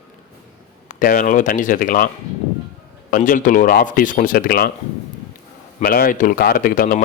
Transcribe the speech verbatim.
தேவையான அளவு தண்ணி சேர்த்துக்கலாம். மஞ்சள் தூள் ஒரு ஹாஃப் டீஸ்பூன் சேர்த்துக்கலாம். மிளகாய் தூள் காரத்துக்கு தகுந்த மாதிரி